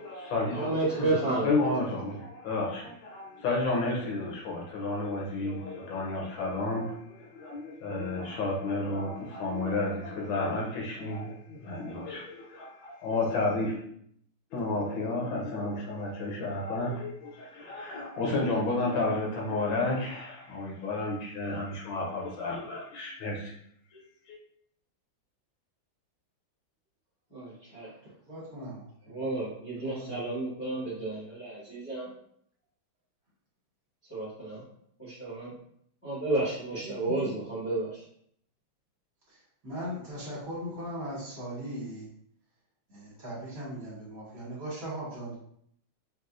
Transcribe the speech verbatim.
Sunny. No express no آقا ببخشید سعید جان مرسی داشت بابت ران بازی، دانیال سلام، شادمهر و ساموئل عزیز که زحمت کشیدین زنده باشه. آقا تبریک مافیا، خسته نباشتن بچه های شهروند. حسین جان بازم تولدت مبارک، امیدوارم که همیشه موفق و سربلند باشی. مرسی. صحبت کنم والا یه دونه سلام میکنم به دانیال عزیزم. صحبت کنم مشتاق من آه ببخشید مشتاق عذر میخوام ببخشید. من تشکر میکنم از سالی، تبریکم میگم به مافیا. نگاه شهاب جان